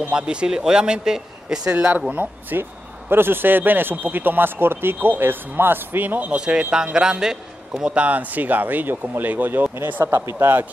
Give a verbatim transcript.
más visible. Obviamente este es largo, ¿no? ¿Sí? Pero si ustedes ven es un poquito más cortico, es más fino, no se ve tan grande como tan cigarrillo, como le digo yo. Miren esta tapita de aquí.